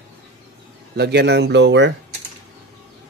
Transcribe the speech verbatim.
lagyan ng blower.